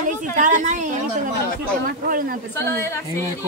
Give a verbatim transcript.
Felicitar a nadie, he visto que felicita más por una persona.